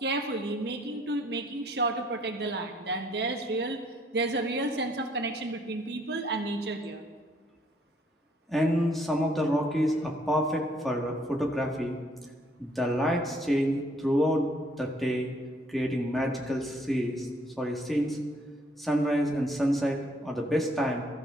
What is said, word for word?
carefully, making to making sure to protect the land. Then there's real there's a real sense of connection between people and nature here. And some of the Rockies are perfect for photography. The lights change throughout the day, creating magical series, sorry, scenes. Sunrise and sunset are the best time